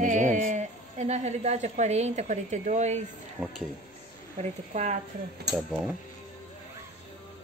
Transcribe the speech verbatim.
É, é na realidade é quarenta, quarenta e dois. Ok. quarenta e quatro. Tá bom.